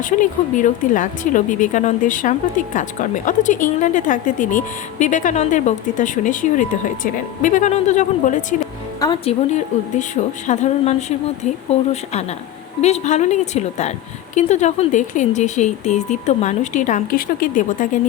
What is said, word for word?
আসলে খুব বিরক্তি লাগছিল বিবেকানন্দের সাম্প্রতিক কাজকর্মে, অথচ ইংল্যান্ডে থাকতে তিনি বিবেকানন্দের বক্তৃতা শুনে শিহরিত হয়েছিলেন। বিবেকানন্দ যখন বলেছিলেন, আমার জীবনের উদ্দেশ্য সাধারণ মানুষের মধ্যে পৌরুষ আনা, বেশ ভালো লেগেছিল তার। কিন্তু যখন দেখলেন যে সেই তেজদীপ্ত মানুষটি রামকৃষ্ণকে দেবতাকে